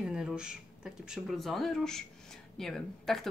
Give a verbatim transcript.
Dziwny róż, taki przybrudzony róż, nie wiem, tak to